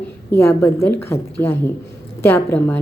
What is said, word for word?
याबद्दल खात्री आहे. त्याप्रमाणे